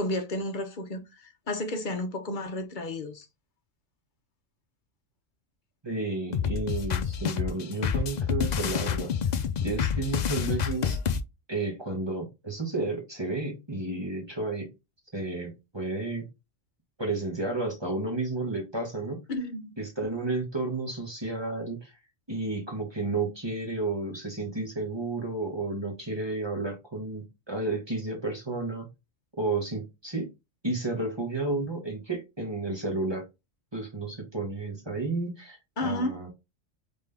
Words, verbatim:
convierte en un refugio, hace que sean un poco más retraídos. Sí, y sí, yo, yo también creo eso, la verdad. Y es que muchas veces eh, cuando eso se, se ve y de hecho hay, se puede presenciar o hasta a uno mismo le pasa, ¿no? Que está en un entorno social y como que no quiere o se siente inseguro o no quiere hablar con a X de persona o sí, sí, y se refugia uno en qué? En el celular. Entonces uno se pone es ahí Ajá. a